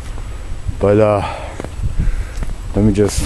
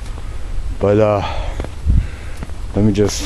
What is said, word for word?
But uh, let me just